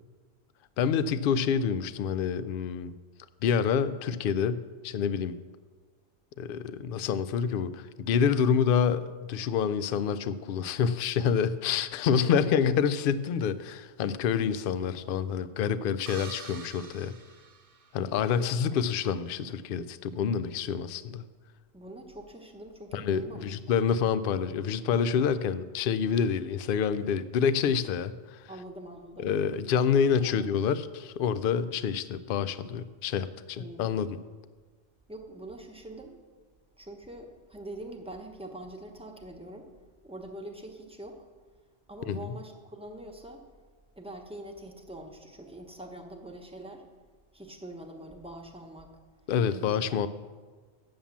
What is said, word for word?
Ben bir de TikTok şeyi duymuştum hani hmm, bir ara Türkiye'de işte ne bileyim e, nasıl anlatılır ki bu? Gelir durumu daha düşük olan insanlar çok kullanıyormuş yani. Bunu derken garip hissettim de hani köylü insanlar falan hani garip garip şeyler çıkıyormuş ortaya. Hani ahlaksızlıkla suçlanmıştı Türkiye'de TikTok. Onu demek istiyorum aslında. Buna çok şaşırdım çünkü Hani duymamıştım. vücutlarını falan paylaşıyor. Vücut paylaşıyor derken şey gibi de değil. Instagram gibi de değil. Direkt şey işte ya. Anladım anladım. e, canlı yayın açıyor diyorlar. Orada şey işte bağış alıyor. Şey yaptıkça. Hmm. Anladın. Yok buna şaşırdım. Çünkü hani dediğim gibi ben hep yabancıları takip ediyorum. Orada böyle bir şey hiç yok. Ama Hı bu hı. amaçlı kullanılıyorsa e belki yine tehdit olmuştur. Çünkü Instagram'da böyle şeyler hiç duymadım. Böyle bağış almak, Evet bağış işte muhabbeti.